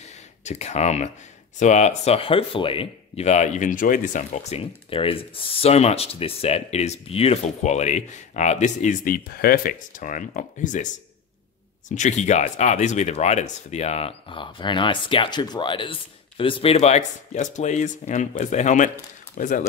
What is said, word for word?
to come. So, uh, so hopefully you've uh, you've enjoyed this unboxing. There is so much to this set. It is beautiful quality. Uh, this is the perfect time. Oh, who's this? Some tricky guys. Ah, these will be the riders for the. Uh, oh, very nice Scout Troop riders for the speeder bikes. Yes, please. Hang on. Where's their helmet? Where's that?